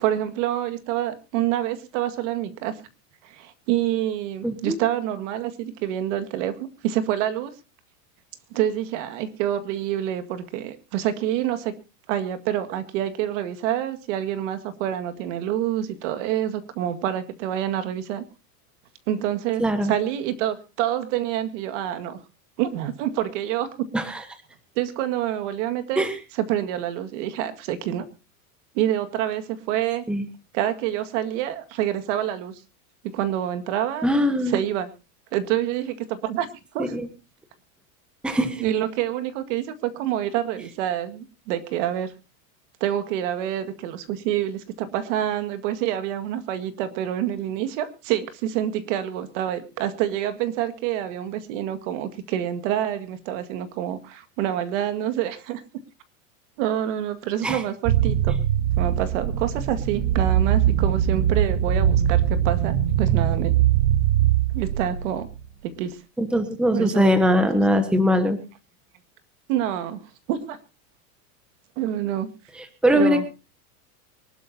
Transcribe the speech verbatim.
Por ejemplo, yo estaba, una vez estaba sola en mi casa y yo Ujú. estaba normal, así de que viendo el teléfono y se fue la luz. Entonces dije, ay, qué horrible, porque pues aquí no sé allá, pero aquí hay que revisar si alguien más afuera no tiene luz y todo eso, como para que te vayan a revisar. Entonces Claro. salí y to- todos tenían, y yo, ah, no, porque yo. Entonces cuando me volvió a meter, se prendió la luz y dije, ah, pues aquí no. Y de otra vez se fue, Sí. cada que yo salía, regresaba la luz. Y cuando entraba, Ah, se iba. Entonces yo dije, ¿qué está pasando? sí. Y lo que único que hice fue como ir a revisar, de que, a ver, tengo que ir a ver de que los fusibles, qué está pasando. Y pues sí, había una fallita, pero en el inicio sí, sí sentí que algo estaba. Hasta llegué a pensar que había un vecino como que quería entrar y me estaba haciendo como una maldad, no sé. No, no, no, pero eso es lo más fuertito que me ha pasado. Cosas así, nada más. Y como siempre voy a buscar qué pasa, pues nada, me está como X. Entonces no sucede Eso, nada, eso nada sí. así malo. No, no, no. Pero mira, Pero